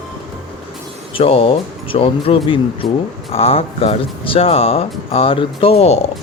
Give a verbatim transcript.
চ চন্দ্রবিন্দু, আকার চা আর দ।